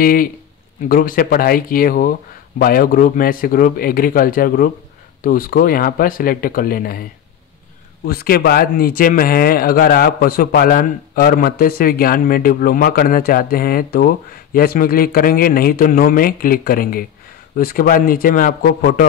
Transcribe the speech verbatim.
Group से पढ़ाई किए हो, bio group, maths group, agriculture group, तो उसको यहाँ पर सिलेक्ट कर लेना है। उसके बाद नीचे में है, अगर आप पशुपालन और मत्स्य विज्ञान में डिप्लोमा करना चाहते हैं तो यस में क्लिक करेंगे, नहीं तो नो में क्लिक करेंगे। उसके बाद नीचे में आपको फ़ोटो